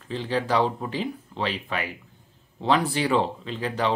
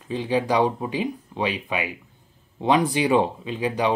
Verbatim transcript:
we will get the output in Y five. one zero will get the output